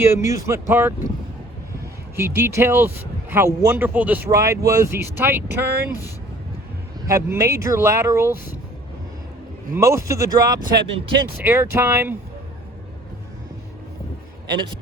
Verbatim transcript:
amusement park. He details how wonderful this ride was. These tight turns have major laterals. Most of the drops have intense airtime, and it's